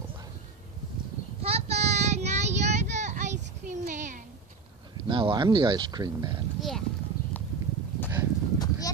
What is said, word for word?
Papa, now you're the ice cream man. Now I'm the ice cream man. Yeah.